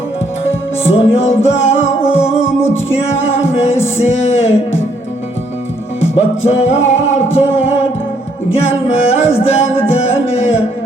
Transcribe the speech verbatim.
Son yolda umut gemisi battı artık gelmez deli deli.